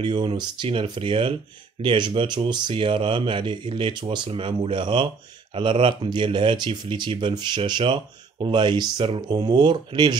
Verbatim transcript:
مليون وستين ألف ريال. اللي عجباتو السيارة ما عليه إلا يتواصل مع مولاها على الرقم ديال الهاتف اللي تيبان في الشاشة، والله يسر الأمور.